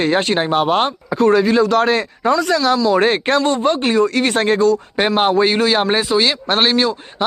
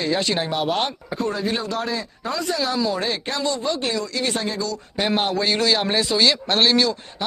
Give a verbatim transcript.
ရရှိနိုင်မှာပါအခု review လုပ်သွားတဲ့၂၀၁၅ model Camvo Vocleo E V ဆိုင်ကယ်ကိုဘယ်မှာဝယ်ယူလို့ရမလဲဆိုရင်မန္တလေးမြို့